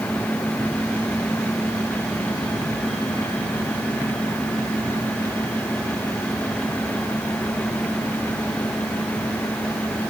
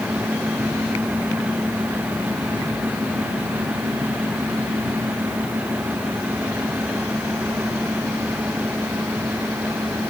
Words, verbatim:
(no speech)